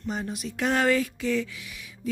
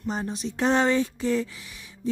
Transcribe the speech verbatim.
manos. Y cada vez que